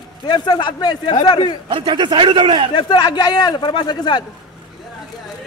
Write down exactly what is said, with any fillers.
Safe sir साथ में, safe sir. अरे चाचा साइड हो जाओ यार। सेफ सर आगे आइए प्रभास सर के साथ।